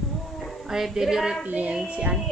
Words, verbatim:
Ay, daily routine. Si Auntie.